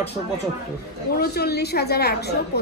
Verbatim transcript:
আটশো পঁচাত্তর, উনচল্লিশ হাজার আটশো